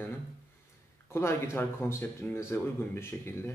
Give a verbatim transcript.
Kolay gitar konseptimize uygun bir şekilde